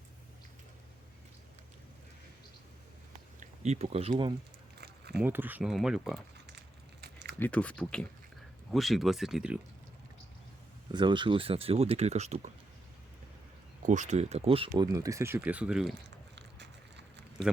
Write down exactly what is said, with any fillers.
І покажу вам моторошного малюка. Little Spooky. Горщик двадцять літрів. Залишилося всього декілька штук. Коштує також тисячу п'ятсот гривень.